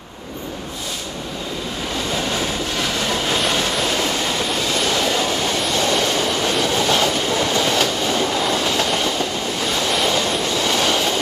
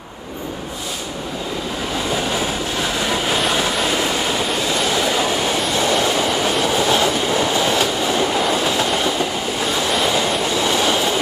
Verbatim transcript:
(no speech)